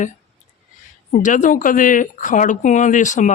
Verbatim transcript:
ਜਦੋਂ ਕਦੇ ਖਾੜਕੂਆਂ ਦੇ ਸਮਾ